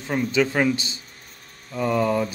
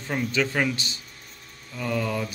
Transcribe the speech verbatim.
from different uh,